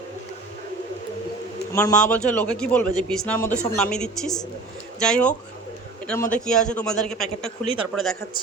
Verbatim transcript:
আমার মা বলছে লোকে কি বলবে যে বিছনার মধ্যে সব নামিয়ে দিচ্ছিস। যাই হোক, এটার মধ্যে কী আছে তোমাদেরকে প্যাকেটটা খুলি তারপরে দেখাচ্ছি।